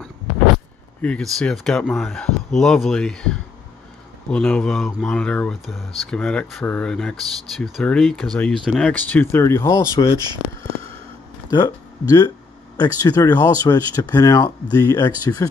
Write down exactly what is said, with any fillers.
Here you can see I've got my lovely Lenovo monitor with the schematic for an X two thirty because I used an X two thirty Hall switch. X two thirty Hall switch to pin out the X two fifty.